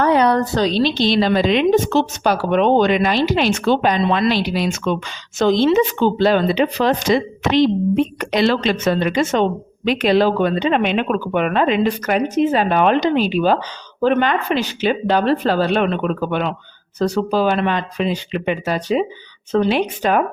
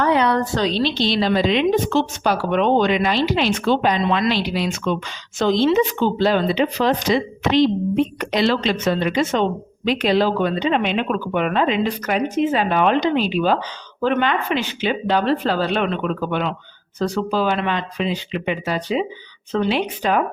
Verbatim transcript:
Hi all, so இன்னைக்கு நம்ம ரெண்டு ஸ்கூப்ஸ் பார்க்க போகிறோம். ஒரு ninety nine scoop and one ninety nine scoop. So இந்த ஸ்கூப்பில் வந்துட்டு first three big yellow clips வந்திருக்கு. ஸோ பிக் எல்லோவுக்கு வந்துட்டு நம்ம என்ன கொடுக்க போகிறோம்னா ரெண்டு ஸ்க்ரன்ச்சீஸ் அண்ட் ஆல்டர்னேட்டிவாக ஒரு மேட் ஃபினிஷ் கிளிப் டபுள் ஃப்ளவரில் ஒன்று கொடுக்க போகிறோம். ஸோ சூப்பர்வான மேட் ஃபினிஷ் கிளிப் எடுத்தாச்சு. ஸோ நெக்ஸ்ட்டாக